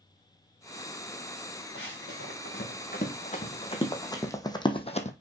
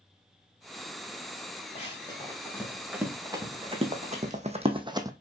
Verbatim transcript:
(no speech)